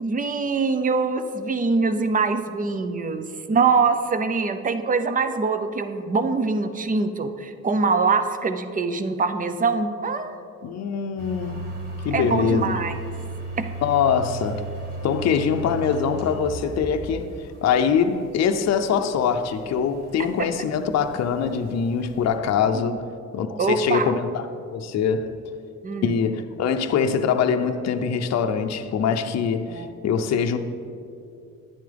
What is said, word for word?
Vinhos, vinhos e mais vinhos. Nossa, menino, tem coisa mais boa do que um bom vinho tinto com uma lasca de queijinho parmesão? Hum, que é beleza. Bom demais. Nossa, então queijinho parmesão para você teria que... Aí, essa é a sua sorte, que eu tenho um conhecimento bacana de vinhos, por acaso. Não sei se cheguei a comentar com você. Hum. E antes de conhecer, trabalhei muito tempo em restaurante. Por mais que eu seja